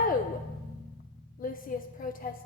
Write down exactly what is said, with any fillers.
No! Lucius protested.